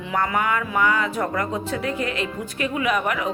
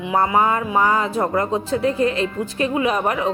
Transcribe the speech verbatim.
মামার মা ঝগড়া করছে দেখে এই পুচকেগুলো আবার